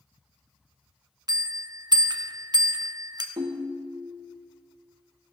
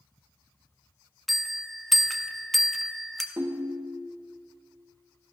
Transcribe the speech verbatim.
(no speech)